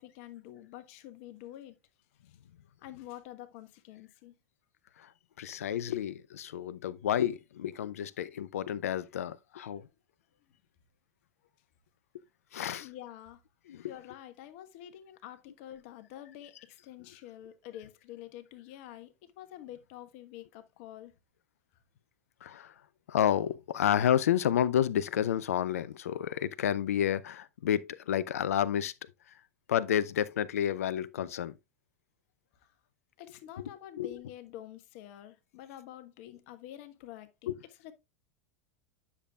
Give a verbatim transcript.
we can do, but should we do it? And what are the consequences? Precisely. So the why becomes just as important as the how. Yeah, you're right. I was reading an article the other day, existential risk related to A I. It was a bit of a wake up call. Oh, I have seen some of those discussions online, so it can be a bit like alarmist, but there's definitely a valid concern. It's not about being a doomsayer, but about being aware and proactive. It's re-